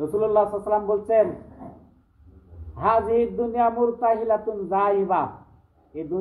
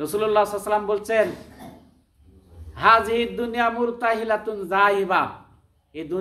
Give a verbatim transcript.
রাসূলুল্লাহ সাল্লাল্লাহু আলাইহি ওয়াসাল্লাম বলছেন হাযিহিদ দুনিয়া মুরতাহিলাতুন যাইবা, এই